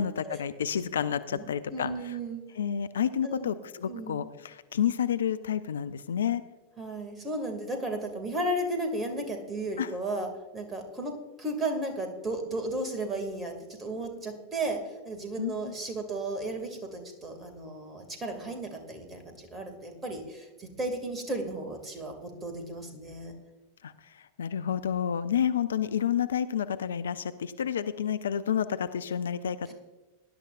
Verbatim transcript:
のたかがいて静かになっちゃったりとか、うんうん。えー相手のことをすごくこう気にされるタイプなんですね。はい、そうなんで、だからなんか見張られてなんかやんなきゃっていうよりかは、なんかこの空間なんかどどどうすればいいんやってちょっと思っちゃって、なんか自分の仕事、やるべきことにちょっと、あの、力が入んなかったりみたいな感じがあるので、やっぱり絶対的に一人の方が私は没頭できますね。あ、なるほど。ね、本当にいろんなタイプの方がいらっしゃって、一人じゃできないからどなたかと一緒になりたい方